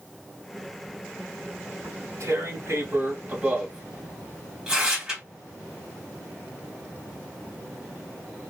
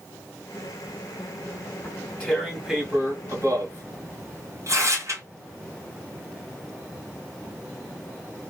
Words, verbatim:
tearing paper above.